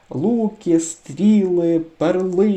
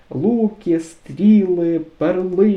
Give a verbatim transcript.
луки, стріли, перли,